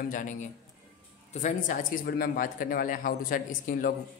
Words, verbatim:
हम जानेंगे। तो फ्रेंड्स आज की इस वीडियो में हम बात करने वाले हैं how to set screen lock